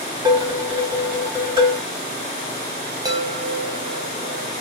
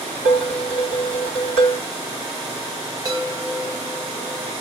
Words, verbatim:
(no speech)